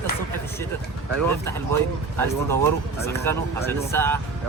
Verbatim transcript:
الصبح في الشتاء ايوه تفتح البايك عايز أيوة. تدوره تسخنه أيوة. عشان أيوة. الساعه